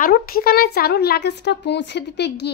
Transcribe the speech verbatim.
চারুর ঠিকানায় চারুর লাগেজটা পৌঁছে দিতে গিয়ে